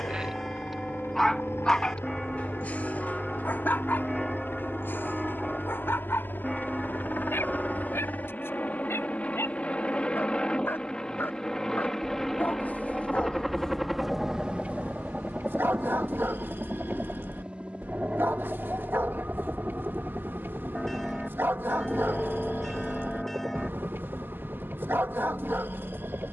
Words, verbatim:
(no speech)